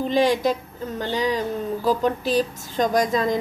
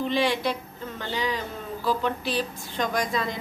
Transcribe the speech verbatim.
স্কুলে এটা মানে গোপন টিপস সবাই জানে